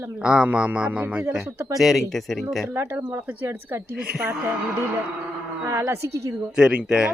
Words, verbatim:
ஆமா ஆமா ஆமாங்க. சரிங்க சரிங்க. எல்லாட்டால முளக்கச்சி அடிச்சு கட்டி வச்சு பார்த்தேன் முடியல. லசிக்குதுங்க. சரிங்க.